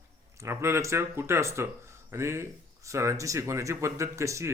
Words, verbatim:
आपलं लक्ष कुठं असतं आणि सरांची शिकवण्याची पद्धत कशी आहे